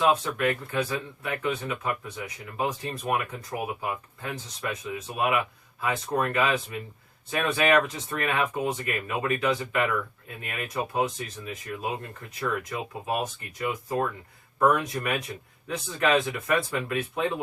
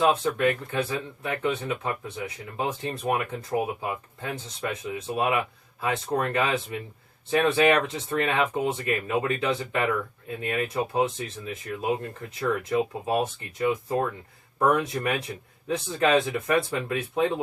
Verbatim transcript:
Faceoffs are big because it, that goes into puck possession, and both teams want to control the puck. Pens especially. There's a lot of high-scoring guys. I mean, San Jose averages three and a half goals a game. Nobody does it better in the N H L postseason this year. Logan Couture, Joe Pavelski, Joe Thornton, Burns, you mentioned. This is a guy who's a defenseman, but he's played a little